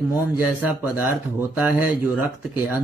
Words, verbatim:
मोम जैसा पदार्थ होता है जो रक्त के